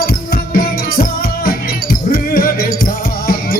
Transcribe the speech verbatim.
เรือเดินทาง